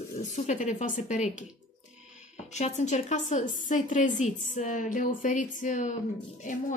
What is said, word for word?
sufletele voastre pereche și ați încercat să, să-i treziți, să le oferiți emoții,